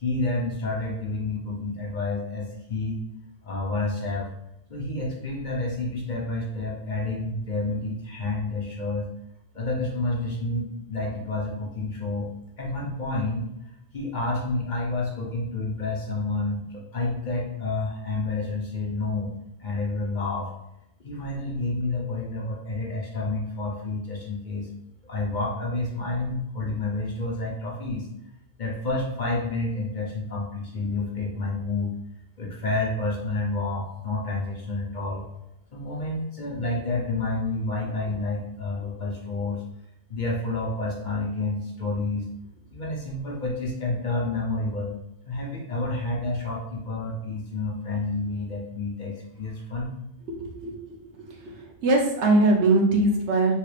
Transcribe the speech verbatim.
He then started giving me cooking advice as he uh, was a chef. So he explained the recipe step by step, adding dramatic hand gestures. So the customers listening like it was a cooking show. At one point, he asked me I was cooking to impress someone. So I got uh, embarrassed and said no, and everyone laughed. He finally gave me the pointer but added extra meat for free just in case. I walked away smiling, holding my vegetables like trophies. That first five minute interaction completely lifted my mood. So it felt personal and warm, not transactional at all. So moments uh, like that remind me why I like uh, local stores. They are full of personality and stories. Even a simple purchase can turn memorable. So have you ever had a shopkeeper teach you in a friendly way that made the experience fun? Yes, I have been teased by a